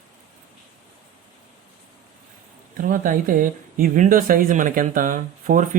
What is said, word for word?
తర్వాత అయితే ఈ విండో సైజు మనకి ఎంత ఫోర్ ఫీట్